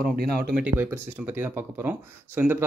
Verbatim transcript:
அப்படின்னா automatic wiper system பற்றி தான் பார்க்க போகிறோம். ஸோ இந்த